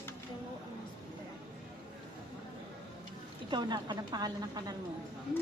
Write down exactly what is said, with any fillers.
So, ano, ikaw na, anong pangalan ng kanal mo?